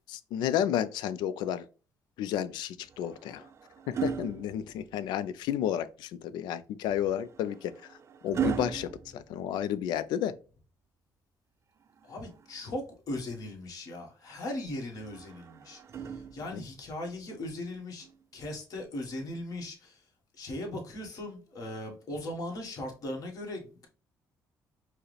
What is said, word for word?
S neden ben sence o kadar güzel bir şey çıktı ortaya? Yani, hani, film olarak düşün tabii, yani, hikâye olarak tabii ki o bir başyapıt zaten, o ayrı bir yerde de. Abi çok özenilmiş ya. Her yerine özenilmiş. Yani hikâyeye özenilmiş, cast'e özenilmiş. Şeye bakıyorsun, eee, o zamanın şartlarına göre